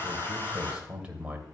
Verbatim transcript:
The glucose content might